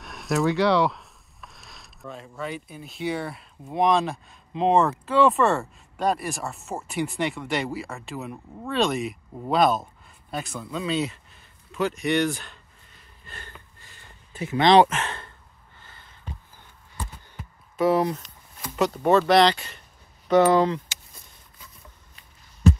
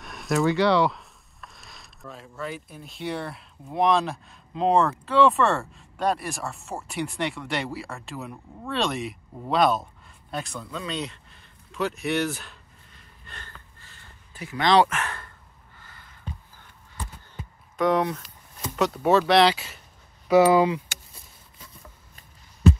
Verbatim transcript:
There we go. Right, right in here. One more gopher. That is our fourteenth snake of the day. We are doing really well. Excellent. Let me put his, take him out. Boom. Put the board back. Boom.